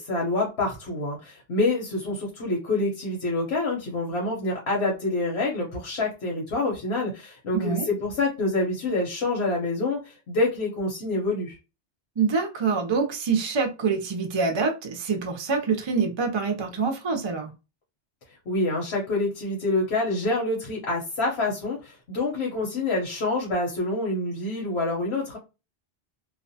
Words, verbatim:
sa loi partout, hein. Mais ce sont surtout les collectivités locales, hein, qui vont vraiment venir adapter les règles pour chaque territoire au final. Donc Ouais. c'est pour ça que nos habitudes, elles changent à la maison dès que les consignes évoluent. D'accord, donc si chaque collectivité adapte, c'est pour ça que le tri n'est pas pareil partout en France alors. Oui, hein, chaque collectivité locale gère le tri à sa façon, donc les consignes, elles changent bah, selon une ville ou alors une autre.